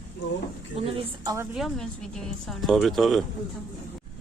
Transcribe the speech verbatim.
Bunu biz alabiliyor muyuz videoyu sonra? Tabii tabii. Tamam.